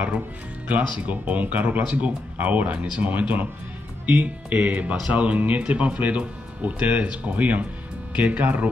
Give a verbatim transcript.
carro clásico o un carro clásico ahora, en ese momento no. Y eh, basado en este panfleto, ustedes escogían qué carro